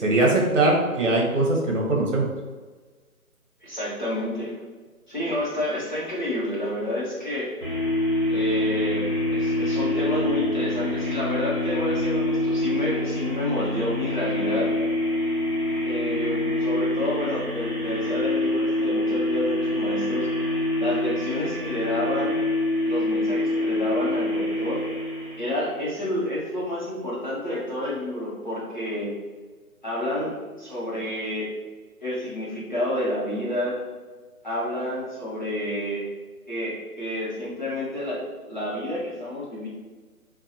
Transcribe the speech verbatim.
sería aceptar que hay cosas que no conocemos. Exactamente. Sí, no, está, está increíble. La verdad es que eh, es- son temas muy interesantes y la verdad te voy a ser honesto, sí me, sí me moldeó mi realidad. Eh, sobre todo, bueno, me, me decía del libro este de muchas vidas, muchos maestros, las lecciones que le daban, los mensajes que le daban al lector, era, es, el, es lo más importante de todo el libro, porque hablan sobre el significado de la vida, hablan sobre que, que simplemente la, la vida que estamos viviendo